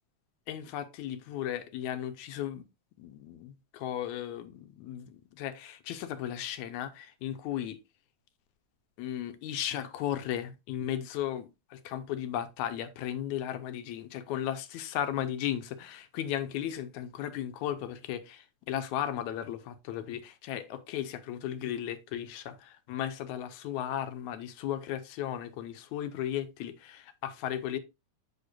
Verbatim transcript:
E infatti lì pure li hanno ucciso. mm, co- eh, cioè, c'è stata quella scena in cui mm, Isha corre in mezzo al campo di battaglia, prende l'arma di Jinx, cioè con la stessa arma di Jinx. Quindi anche lì sente ancora più in colpa perché è la sua arma ad averlo fatto, capi? Cioè, ok, si è premuto il grilletto Isha, ma è stata la sua arma di sua creazione, con i suoi proiettili, a fare quelle.